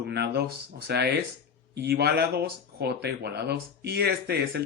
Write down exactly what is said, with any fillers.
columna dos, o sea es I igual a dos, J igual a dos, y este es el